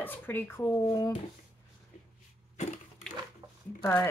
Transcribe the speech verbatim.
That's pretty cool. But